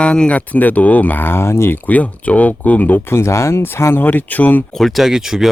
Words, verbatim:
산 같은 데도 많이 있고요. 조금 높은 산, 산 허리춤, 골짜기 주변